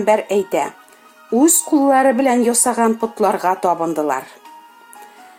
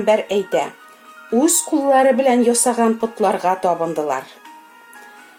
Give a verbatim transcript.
Peygamber әйтә, үз куллары белән ясаган потларга табындылар.